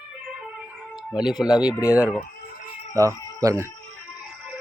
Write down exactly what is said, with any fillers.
வழி ஃபுல்லாகவே இப்படியே தான் இருக்கும். ஆ பாருங்கள்.